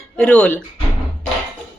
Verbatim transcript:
role